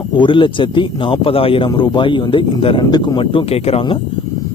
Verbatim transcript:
ஒரு லட்சத்தி நாற்பதாயிரம் ரூபாய் வந்து இந்த ரெண்டுக்கு மட்டும் கேட்குறாங்க.